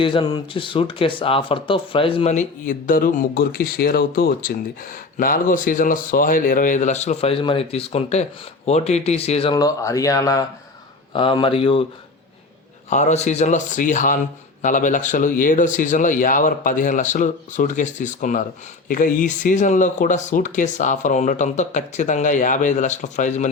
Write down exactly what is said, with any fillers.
Season నుంచి suit case ఆఫర్తో prize money ఇద్దరు ముగ్గురికి షేర్ అవుతూ వచ్చింది. నాలుగో సీజన్లో సోహైల్ ఇరవై ఐదు లక్షల ప్రైజ్ మనీ తీసుకుంటే ఓటీటీ సీజన్లో హర్యానా మరియు ఆరో సీజన్లో శ్రీహాన్ నలభై లక్షలు, ఏడో సీజన్లో యావర్ పదిహేను లక్షలు సూట్ కేసు తీసుకున్నారు. ఇక ఈ సీజన్లో కూడా సూట్ కేసు ఆఫర్ ఉండటంతో ఖచ్చితంగా యాభై ఐదు లక్షల ప్రైజ్ మనీ